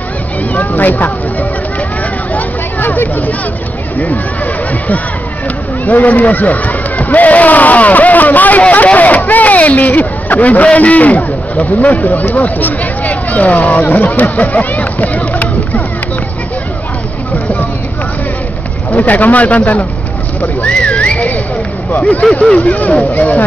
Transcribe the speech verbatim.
Ahí está. Bien. No hay obligación. ¡No! ¡Ay, Feli! ¡Bien, Feli! ¿Lo filmaste? ¿Lo filmaste? No, no. Se acomoda el pantalón. Sí, sí, sí.